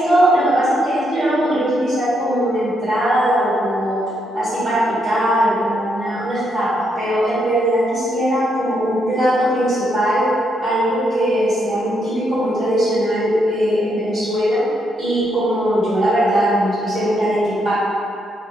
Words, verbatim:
Eso, lo que pasa es que esto yo lo podría utilizar como una entrada o como así para picar o como una unas tapas, pero en realidad quisiera como un plato principal, algo que sea muy típico, muy tradicional, eh, en Venezuela, y como yo la verdad no estoy segura de qué